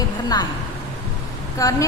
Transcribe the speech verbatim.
भरना है। करने